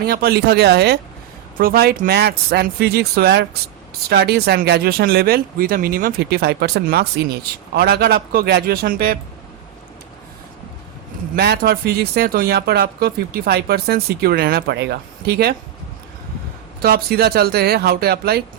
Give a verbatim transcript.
यहाँ पर लिखा गया है provide maths and physics work studies and graduation level with a minimum fifty five percent marks in each. और अगर आपको ग्रेजुएशन पे मैथ और फिजिक्स है तो यहाँ पर आपको फिफ्टी फाइव परसेंट सिक्योर रहना पड़ेगा। ठीक है, तो आप सीधा चलते हैं हाउ टू अप्लाई।